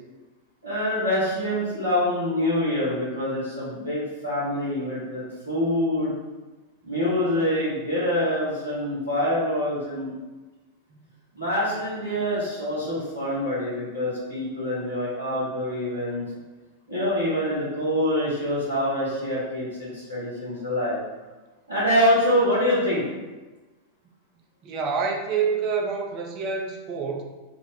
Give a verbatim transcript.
And Russians love New Year because it's a big family event with food, music, gifts, and fireworks. And Mass in India is also fun, buddy, because people enjoy outdoor events. You know, even in the cold, it shows how Russia keeps its traditions alive. And I also, what do you think? Yeah, I think about Russia and sports.